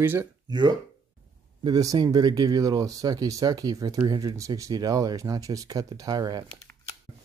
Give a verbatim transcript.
Squeeze it? Yep. But this thing better give you a little sucky sucky for three hundred sixty dollars, not just cut the tie wrap.